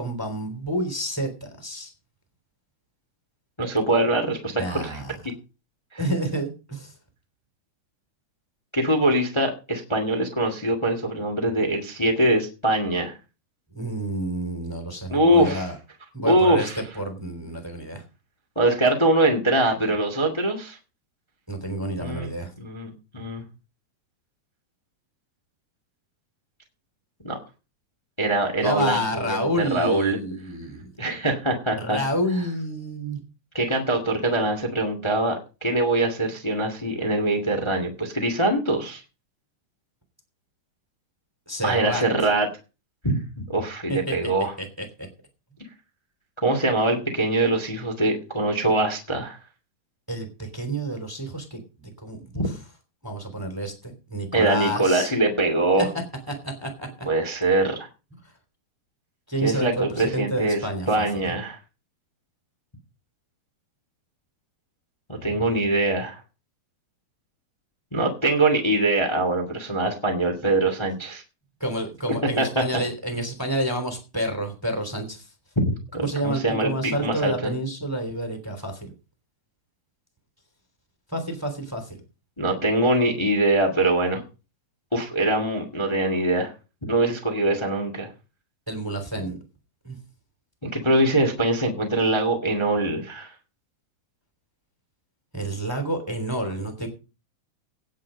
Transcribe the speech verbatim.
con bambú y setas. No se puede dar la respuesta nah. correcta aquí. ¿Qué futbolista español es conocido con el sobrenombre de El siete de España? Mm, no lo sé. No uf, voy a, voy a poner este por... No tengo ni idea. O descarto uno de entrada, pero los otros... No tengo ni la menor idea. Mm, mm. No. Era, era Hola, Raúl. Raúl. Raúl. ¿Qué cantautor catalán se preguntaba qué le voy a hacer si yo nací en el Mediterráneo? Pues Crisantos. Serrat. Ah, era Serrat. Uf, y le pegó. ¿Cómo se llamaba el pequeño de los hijos de Con ocho basta? El pequeño de los hijos que... De con... Uf, vamos a ponerle este. Nicolás. Era Nicolás y le pegó. Puede ser. ¿Quién, ¿Quién es el actual presidente de España? España? No tengo ni idea. No tengo ni idea. Ah, bueno, pero sonaba español, Pedro Sánchez. Como, como en, España le, en España le llamamos perro, Perro Sánchez. ¿Cómo, ¿Cómo se llama, se llama el pico más alto de la península ibérica? Fácil. Fácil, fácil, fácil. No tengo ni idea, pero bueno. Uf, era un... no tenía ni idea. No hubiese escogido esa nunca. El Mulhacén. ¿En qué provincia de España se encuentra el lago Enol? El lago Enol, no te...